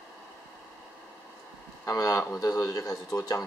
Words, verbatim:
那么呢，我这时候就开始做降